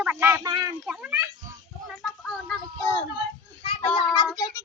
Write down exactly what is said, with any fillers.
bạn làm mà chẳng á, nó nó ôn nó bị chơi, bây giờ nó bị chơi